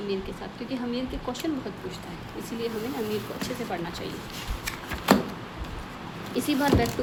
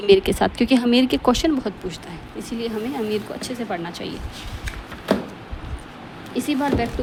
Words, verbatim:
अमीर के साथ, क्योंकि अमीर के क्वेश्चन बहुत पूछता है, इसीलिए हमें अमीर को अच्छे से पढ़ना चाहिए। इसी बार बैक टू